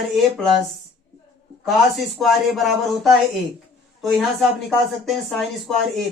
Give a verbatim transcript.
ए plus cos square ए बराबर होता है एक, तो यहां से आप निकाल सकते हैं साइन स्क्वायर ए